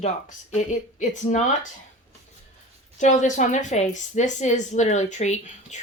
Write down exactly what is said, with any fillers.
dogs. It, it It's not throw this on their face. This is literally treat,